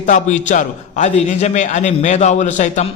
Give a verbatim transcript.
కితాబు ఇచ్చారు. అది నిజమే అని మేధావులు సైతం